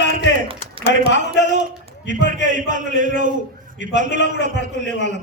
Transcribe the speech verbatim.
అంటే మరి బాగుండదు. ఇప్పటికే ఇబ్బందులు ఎదురవు, ఇబ్బందుల్లో కూడా పడుతుండే వాళ్ళం.